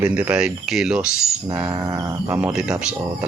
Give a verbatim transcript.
twenty-five kilos na kamote tops o